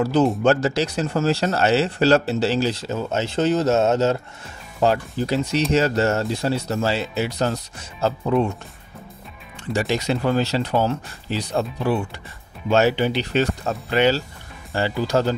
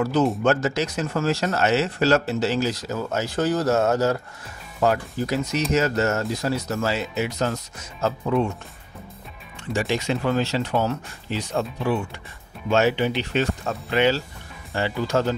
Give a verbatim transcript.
Urdu, but the text information I fill up in the English. I show you the other part. You can see here the this one is the my AdSense approved. The text information form is approved by twenty-fifth April uh, two thousand